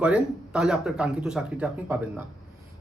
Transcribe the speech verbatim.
করেন তাহলে আপনার কাঙ্ক্ষিত চাকরিটা আপনি পাবেন না।